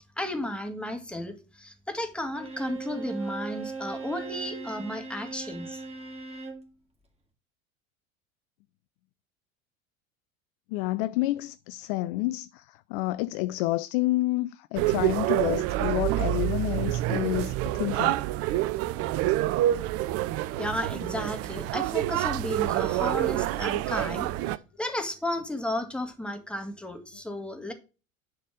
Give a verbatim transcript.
I remind myself that I can't control their minds, uh, only uh, my actions. Yeah, that makes sense. Uh, it's exhausting uh, trying to understand what everyone else is thinking. Yeah, exactly. I focus on being uh, honest and kind. The response is out of my control. So let